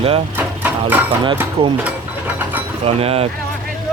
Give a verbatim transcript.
على قناتكم قناة